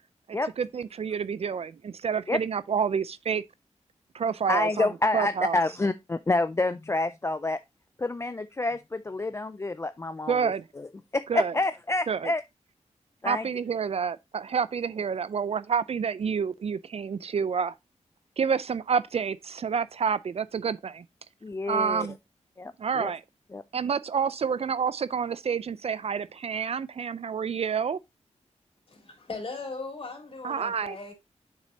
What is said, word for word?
It's yep. a good thing for you to be doing instead of yep. hitting up all these fake profiles. I on I, I, I, no, no, don't trash all that. Put them in the trash, put the lid on good, like my mom Good, good, good. Happy to hear that. Uh, happy to hear that. Well, we're happy that you you came to uh, give us some updates. So that's happy. That's a good thing. Yeah. Um, yep. All yep. right. Yep. And let's also, we're going to also go on the stage and say hi to Pam. Pam, how are you? Hello, I'm doing hi. okay.